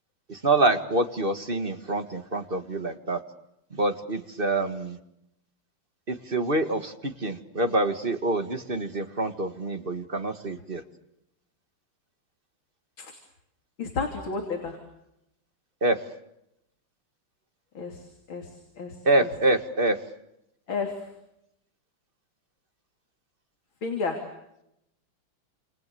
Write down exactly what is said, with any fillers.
It's not like what you're seeing in front in front of you like that, but it's um it's a way of speaking whereby we say, oh, this thing is in front of me, but you cannot say it yet. It starts with what letter? F. S S S F S. F F. F. Finger.